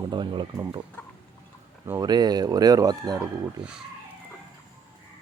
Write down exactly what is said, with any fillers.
மட்டும் வாங்கி வளர்க்கணும் ப்ரோ. ஒரே ஒரே ஒரு வாத்து தான் இருக்குது கூட்டி.